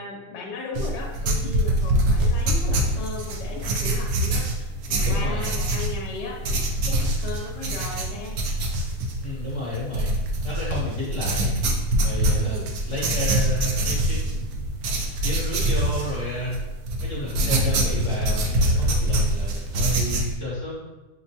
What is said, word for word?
Bạn nói đúng rồi đó, đôi khi là còn phải lấy cái động cơ mà để làm tủ lạnh đó. Qua một hai ngày á, cái cơ nó có rời ra. Ừ, đúng rồi, đúng rồi. Nó sẽ không bị dính lại. Rồi là lấy cái cái rưới vô rồi nói chung là